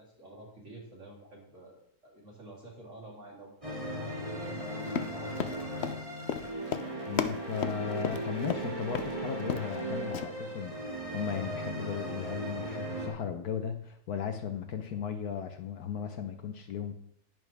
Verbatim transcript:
أغراض كتير، فدايمًا باحب مثلًا لو أسافر آه لو معايا لو ف طب ماشي أنت برضه أصحابك دول هيعملوا على أساسهم هم يعني بيحبوا جو إيه؟ هل هم بيحبوا الصحرا والجو ده ولا عايز تبقى مكان فيه مية عشان هم مثلا ما يكونش ليهم